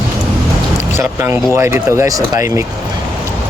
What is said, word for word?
Sarap ng buhay dito guys, sa tahimik.